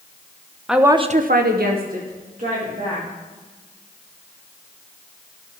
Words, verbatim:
I watched her fight against it, drive it back.